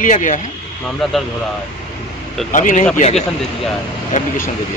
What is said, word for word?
लिया गया है, मामला दर्ज हो रहा है, तो अभी नहीं किया, एप्लीकेशन दे दिया है, एप्लीकेशन दे दिया।